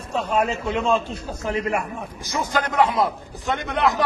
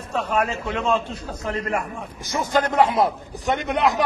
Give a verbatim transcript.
عليك ولما قلتوش الصليب الاحمر؟ شو الصليب الاحمر؟ الصليب الاحمر